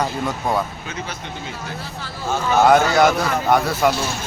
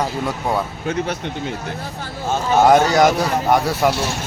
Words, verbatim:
विनोद पवार. कधीपासून तुम्ही येते? अरे आज आजच आलो.